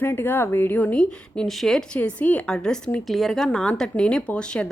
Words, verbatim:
డెఫినెట్గా ఆ వీడియోని నేను షేర్ చేసి అడ్రస్ని క్లియర్గా నా అంతటి నేనే పోస్ట్ చేద్దాం